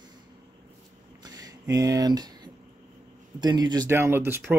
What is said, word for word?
And then you just download this program.